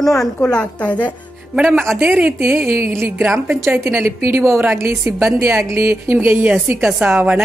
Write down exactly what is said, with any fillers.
ಅನುಕೂಲ ಆಗ್ತಾ ಇದೆ ಮೇಡಮ್. ಅದೇ ರೀತಿ ಇಲ್ಲಿ ಗ್ರಾಮ ಪಂಚಾಯತಿನಲ್ಲಿ ಪಿಡಿಒ ಅವರಾಗ್ಲಿ ಸಿಬ್ಬಂದಿ ಆಗ್ಲಿ ನಿಮ್ಗೆ ಈ ಹಸಿ ಕಸ ಒಣ